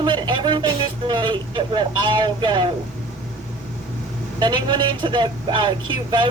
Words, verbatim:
when everything is ready, it will all go. Then he went into the uh, queue vote.